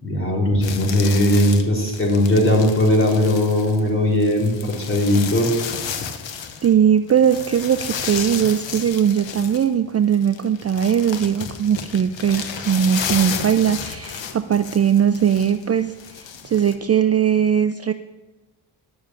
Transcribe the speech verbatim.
Diavolo, cioè non è se non giochiamo con le meno, meno bien, parchaditos. Sí, pues es que es lo que te digo, es que según yo también, y cuando él me contaba eso, digo como que pues como que no baila, aparte no sé, pues yo sé que él es re